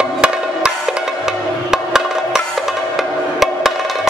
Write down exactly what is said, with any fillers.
(no speech)